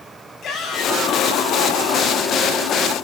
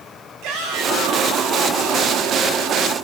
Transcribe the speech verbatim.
(no speech)